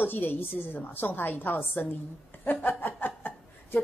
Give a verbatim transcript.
寿祭的仪式是什么？送他一套僧衣。